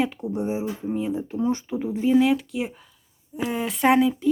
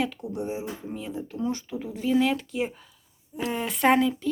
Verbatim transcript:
нитку, би ви розуміли, тому що тут дві нитки е, сенепі.